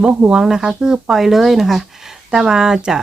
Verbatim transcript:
บ่หวงนะคะคือปล่อยเลยนะคะแต่ว่าจะ